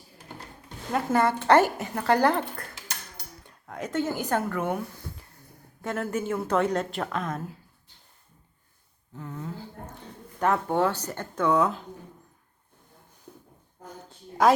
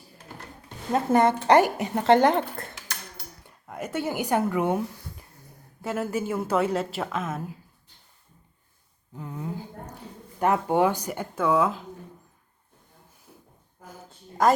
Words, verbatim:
Knock knock. Ay, nakalock. Uh, ito yung isang room. Ganon din yung toilet dyan. Hmm. Tapos, ito.